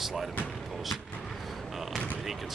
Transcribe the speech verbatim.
slide him into the post. Uh, and he can